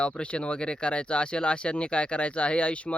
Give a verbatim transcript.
operation वगैरे करायचं असेल अशांनी काय करायचं आहे, आयुष्यमान